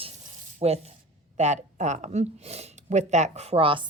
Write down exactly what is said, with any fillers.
with that, um, with that cross